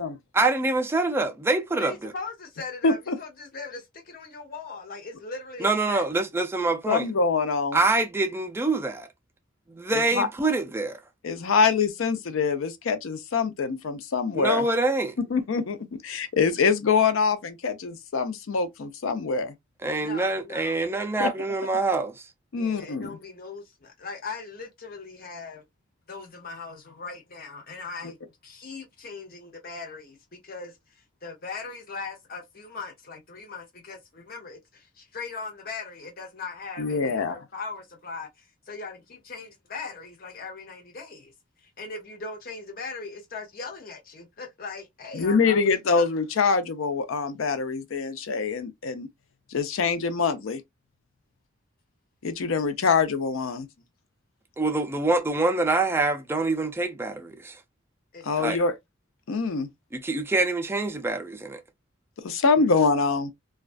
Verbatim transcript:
I didn't even set it up. They put it up there. You're supposed to set it up. You're supposed to just be able to stick it on your wall. Like, it's literally... No, no, no. Listen, listen to my point. What's going on? I didn't do that. They put it there. It's highly sensitive. It's catching something from somewhere. No, it ain't. it's it's going off and catching some smoke from somewhere. Ain't no, nothing. No. Ain't nothing happening in my house. Mm. Ain't no be no. Like, I literally have those in my house right now, and I keep changing the batteries because the batteries last a few months, like three months. Because remember, it's straight on the battery. It does not have yeah. a power supply. So you got to keep changing the batteries like every ninety days. And if you don't change the battery, it starts yelling at you. like, hey, you I'm need to get those rechargeable um, batteries then, Shay, and, and just change it monthly. Get you them rechargeable ones. Well, the, the one the one that I have don't even take batteries. Oh, like, you're... Mm. You, can, you can't even change the batteries in it. There's something going on.